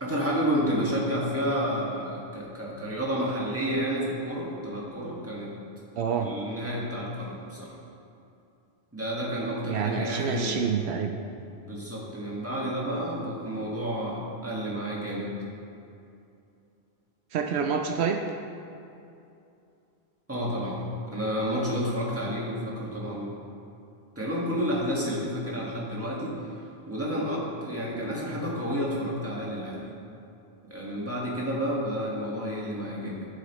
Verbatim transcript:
أكتر حاجة كنت بشجع فيها ك... ك... كرياضة محلية يعني في الكورة، تبع الكورة، كانت اه، النهائي بتاع القرن بصراحة. ده ده كان أكتر حاجة يعني ألفين يعني. وعشرين تقريبا. بالظبط، من بعد ده بقى الموضوع قل معايا جامد. فاكر الماتش طيب؟ اه طبعا، أنا الماتش ده اتفرجت عليه وفاكره طبعا، تقريبا كل الأحداث اللي فاكرها لحد دلوقتي. وده كان أكتر يعني، كان آخر حاجة قوية اتفرجت عليها للأهلي. من بعد كده بقى بدأ الموضوع يقل معايا جامد.